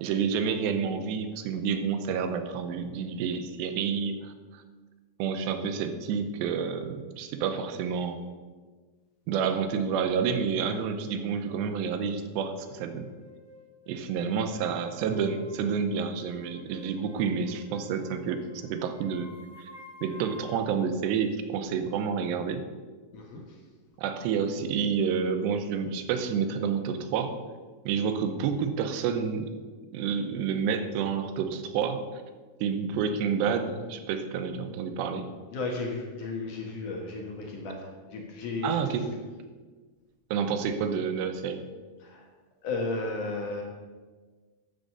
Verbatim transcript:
Je l'ai jamais réellement vu parce que je me dis, bon, ça a l'air d'être un- d'une vieille série. Bon, je suis un peu sceptique. Euh, je sais pas forcément dans la volonté de vouloir regarder, mais un jour, je me suis dit, bon, je vais quand même regarder juste voir ce que ça donne. Et finalement, ça, ça donne, ça donne bien. J'aime, j'ai beaucoup aimé. Je pense que ça, ça me fait, ça fait partie de mes top trois en termes de séries et que je conseille vraiment à regarder. Mhm. Après, il y a aussi, euh, bon, je ne sais pas si je le mettrais dans mon top trois, mais je vois que beaucoup de personnes le, le mettent dans leur top trois. C'est Breaking Bad. Je sais pas si tu en as déjà entendu parler. Ouais, j'ai vu, j'ai vu, j'ai vu, euh, j'ai vu Breaking Bad. J'ai j'ai- j'ai Ah, tout ok. vu. T'en as pensé quoi de, de la série? Euh,